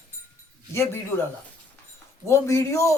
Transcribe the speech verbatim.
ये वीडियो डाला, वो वीडियो